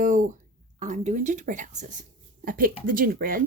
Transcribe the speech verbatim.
So I'm doing gingerbread houses. I picked the gingerbread